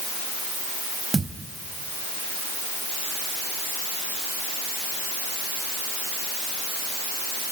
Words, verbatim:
(no speech)